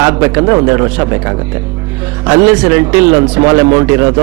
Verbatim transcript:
ಆಗಬೇಕಂದ್ರೆ ಒಂದೆರಡು ವರ್ಷ ಬೇಕಾಗುತ್ತೆ. ಅನ್ಲೆಸ್ ಅಂಡ್ ಅಂಟಿಲ್ ಒಂದು ಸ್ಮಾಲ್ ಅಮೌಂಟ್ ಇರೋದು